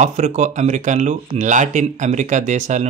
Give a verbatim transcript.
ఆఫ్రికో అమెరికన్లు Latin America దేశాల